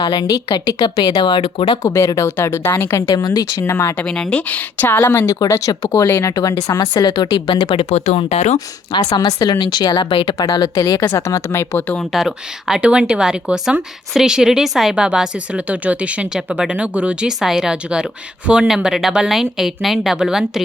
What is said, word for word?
చాలండి, కటిక పేదవాడు కూడా కుబేరుడవుతాడు. దానికంటే ముందు ఈ చిన్న మాట వినండి. చాలామంది కూడా చెప్పుకోలేనటువంటి సమస్యలతోటి ఇబ్బంది పడిపోతూ ఉంటారు. ఆ సమస్యల నుంచి ఎలా బయటపడాలో తెలియక సతమతమైపోతూ ఉంటారు. అటువంటి వారి కోసం శ్రీ షిరిడి సాయిబాబా ఆశీస్సులతో జ్యోతిష్యం చెప్పబడును గురూజీ సాయిరాజు గారు. Phone number double nine eight nine double one three